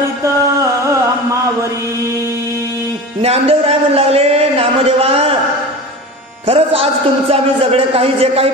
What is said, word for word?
ज्ञानदेव राय म्हणू लागले, नामदेवा खरंच आज तुमचं आम्ही सगळे काही जे काही